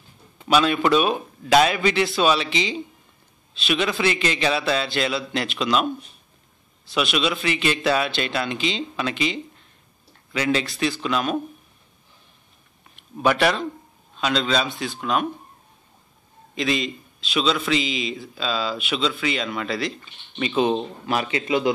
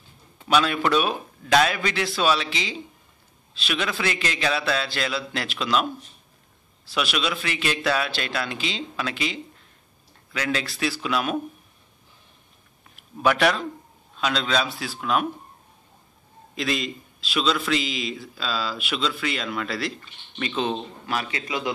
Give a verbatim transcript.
మనం ఇప్పుడు డయాబెటీస్ వాళ్ళకి షుగర్ ఫ్రీ కేక్ ఎలా తయారు చేయాలో నేర్చుకుందాం. సో షుగర్ ఫ్రీ కేక్ తయారు చేయడానికి మనకి రెండు ఎగ్స్ తీసుకున్నాము, బటర్ హండ్రెడ్ గ్రామ్స్ తీసుకున్నాం. ఇది షుగర్ ఫ్రీ షుగర్ ఫ్రీ అనమాట. ఇది మీకు మార్కెట్లో